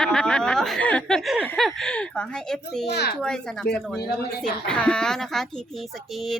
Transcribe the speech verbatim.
ขอให้ เอฟ ซี ช่วยสนับสนุนสินค้านะคะ ที พี Skin